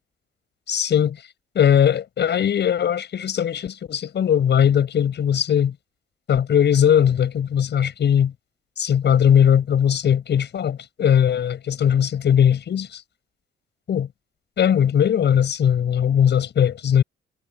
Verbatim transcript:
Sim. É, aí eu acho que é justamente isso que você falou, vai daquilo que você está priorizando, daquilo que você acha que se enquadra melhor para você, porque de fato, é, a questão de você ter benefícios, pô, é muito melhor, assim, em alguns aspectos, né?